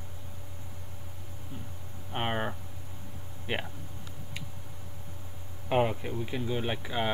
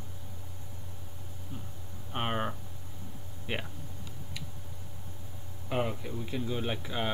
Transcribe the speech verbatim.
Or yeah. Oh, okay, we can go like uh,